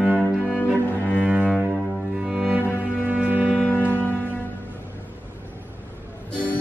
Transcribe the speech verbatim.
(no speech)